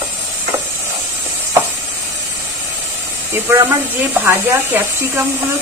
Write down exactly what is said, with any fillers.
এরপর আমার যে ভাজা ক্যাপসিকাম গুলো